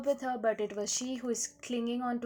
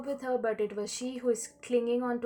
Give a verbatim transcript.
with her, but it was she who is clinging on to